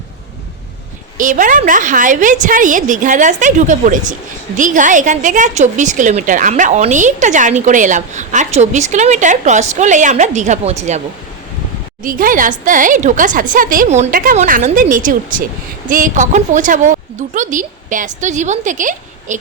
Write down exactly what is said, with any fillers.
এবার আমরা হাইওয়ে ছাড়িয়ে দীঘার রাস্তায় ঢুকে পড়েছি। দীঘা এখান থেকে আর চব্বিশ কিলোমিটার, আমরা অনেকটা জার্নি করে এলাম, আর চব্বিশ কিলোমিটার ক্রস করলেই আমরা দীঘা পৌঁছে যাব। দীঘায় রাস্তায় ঢোকার সাথে সাথে মনটা কেমন আনন্দে নেচে উঠছে যে কখন পৌঁছাবো। দুটো দিন ব্যস্ত জীবন থেকে